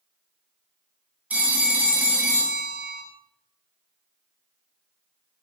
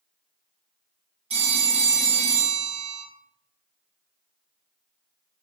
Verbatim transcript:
(no speech)